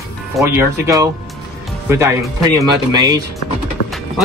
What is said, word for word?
four years ago, but I'm pretty much amazed.